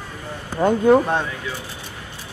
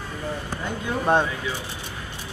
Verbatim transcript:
Thank you. Bye. Thank you.